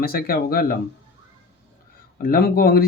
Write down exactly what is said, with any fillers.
हमेशा क्या होगा लम। लम को अंग्रेजी